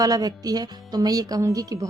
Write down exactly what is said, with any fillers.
वाला व्यक्ति है तो मैं ये कहूँगी कि